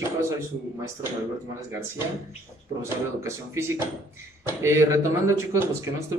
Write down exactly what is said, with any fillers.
Chicos, soy su maestro Alberto Morales García, profesor de Educación Física. Eh, retomando, chicos, los que no estuvieron